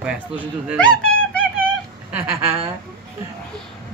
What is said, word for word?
Fast, listen to this.